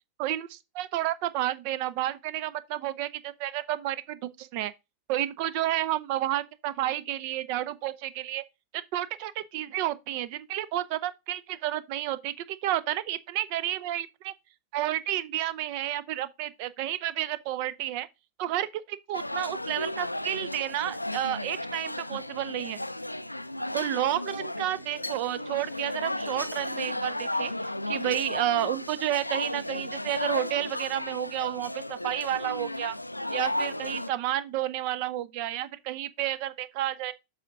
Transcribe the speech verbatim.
तो इनमें थोड़ा-सा भाग देना, भाग देने का मतलब हो गया कि जैसे अगर कल हमारी कोई दुकान है, तो इनको जो है हम वहाँ की सफाई के लिए, झाड़ू-पोछे के लिए जो छोटी-छोटी चीज़ें होती हैं, जिनके लिए बहुत ज़्यादा स्किल की ज़रूरत नहीं होती है, क्योंकि क्या होता है ना कि इतने गरीब हैं, इतनी पॉवर्टी इंडिया में है या फिर अपने अ, कहीं पे भी अगर पॉवर्टी है, तो हर किसी को उतना उस लेवल का स्किल देना अ, एक टाइम पे पॉसिबल नहीं है। तो लॉन्ग रन का देखो छोड़ के अगर हम शॉर्ट रन में एक बार देखें कि भई अ, उनको जो है कहीं न कहीं जैसे अगर होटल वगैरह में हो गया, वहाँ पे सफाई वाला हो गया या फिर कहीं सामान ढोने वाला हो गया या फिर कहीं पे अगर देखा जाए